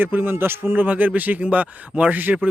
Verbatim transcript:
পরিমাণ দশ পনেরো ভাগের বেশি কিংবা মরাশিসের